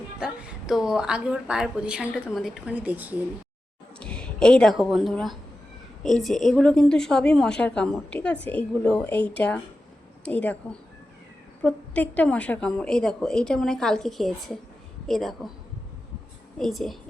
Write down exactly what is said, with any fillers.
তো আগে ওর পায়ের পজিশনটা তোমাদের একটুখানি দেখিয়ে নিই। এই দেখো বন্ধুরা, এই যে এগুলো কিন্তু সবই মশার কামড়, ঠিক আছে? এইগুলো, এইটা, এই দেখো প্রত্যেকটা মশার কামড়। এই দেখো এইটা মানে কালকে খেয়েছে, এই দেখো এই যে